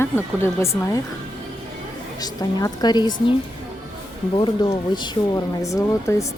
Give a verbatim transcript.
Ну куди без них? Штанятка різні. Бордовий, чорний, золотистий.